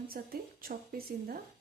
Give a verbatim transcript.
ಒಂದ್ಸತಿ ಚಾಕ್ ಪೀಸಿಂದ